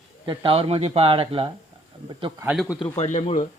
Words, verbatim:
त्या टावरमध्ये पाय अडकला. तो खाली कुत्रू पडल्यामुळं